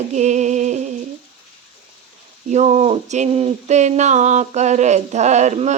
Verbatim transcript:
गे। यो चिंत ना कर धर्म